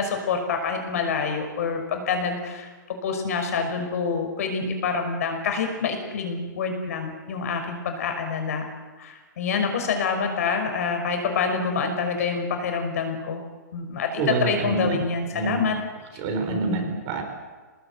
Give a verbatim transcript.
suporta kahit malayo or pagka nagpo-post nga siya dun ko puwedeng iparamdam kahit maikling word lang yung aking pag-aalala. Ayan, naku salamat, ah, ah, kahit papaano gumaan talaga yung pakiramdam ko, mm, at Oo, walang ita-try kong anuman. gawin yan. Mm. Salamat. Okey, walang anuman. Pa